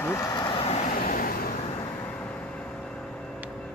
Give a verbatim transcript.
Oops.